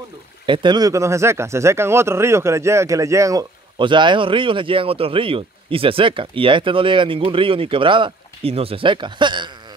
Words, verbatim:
Este es el único que no se seca. Se secan otros ríos que les llegan, que les llegan, o sea, a esos ríos les llegan otros ríos y se secan. Y a este no le llega ningún río ni quebrada y no se seca.